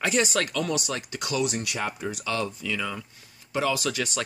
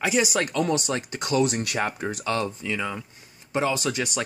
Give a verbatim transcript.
I guess, like, almost like the closing chapters of, you know, but also just like